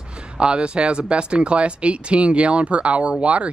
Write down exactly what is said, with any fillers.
Uh, this has a best-in-class eighteen gallon per hour water